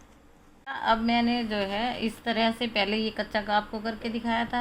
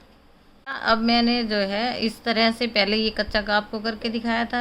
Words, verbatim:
अब मैंने जो है इस तरह से पहले ये कच्चा का आपको करके दिखाया था,